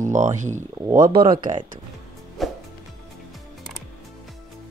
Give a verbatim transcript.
warahmatullahi wabarakatuh.